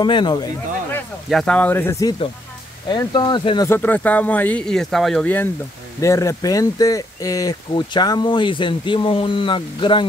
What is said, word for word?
menos, ¿ve? Ya estaba gruesecito. Entonces nosotros estábamos allí y estaba lloviendo. De repente eh, escuchamos y sentimos una gran